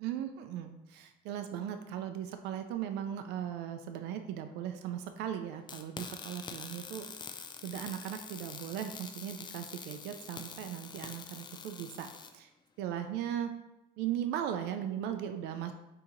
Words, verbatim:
Mmm, mhm. Jelas banget kalau di sekolah itu memang, eee, sebenarnya tidak boleh sama sekali ya, kalau di sekolah bilang itu sudah anak-anak tidak boleh maksudnya dikasih gadget sampai nanti anak-anak itu bisa istilahnya minimal lah ya, minimal dia udah ma